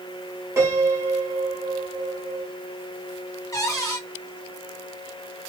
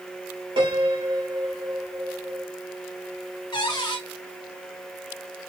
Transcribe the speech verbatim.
(no speech)